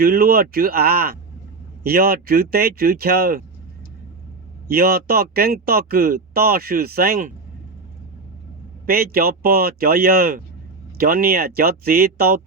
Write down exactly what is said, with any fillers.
chữ lua chữ a do chữ tế chữ chờ do to cánh to cử to sự xanh bé chó po chó dơ chó nia chó chỉ tao